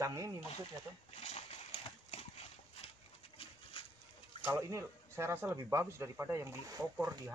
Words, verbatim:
Tang ini maksudnya tuh. Kalau ini saya rasa lebih bagus daripada yang diokor di